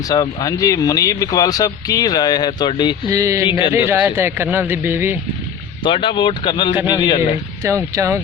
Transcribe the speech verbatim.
साहब हाँ जी मुनीब इकबाल साहब की राय है ਤੁਹਾਡੀ ਕੀ ਮੇਰੀ ਰਾਏ ਤੇ ਕਰਨਲ ਦੀ ਬੀਵੀ ਤੁਹਾਡਾ ਵੋਟ ਕਰਨਲ ਦੀ ਬੀਵੀ ਵਾਲਾ ਹੈ ਚਾਹ